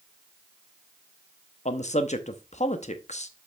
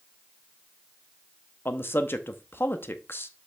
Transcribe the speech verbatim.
On the subject of politics,